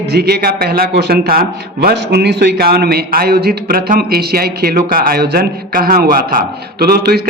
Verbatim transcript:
GK का पहला question था, वर्ष उन्नीस सौ इक्यावन में आयोजित प्रथम एशियाई खेलों का आयोजन कहाँ हुआ था। तो दोस्तों इसका